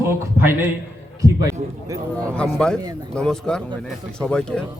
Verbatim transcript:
হোক ফাইনাল কি পাই হামবাই নমস্কার সবাইকে।